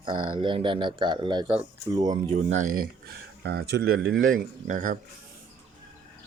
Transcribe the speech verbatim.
แรงดันอากาศอะไรก็รวมอยู่ในชุดเรือนลิ้นเร่งนะครับ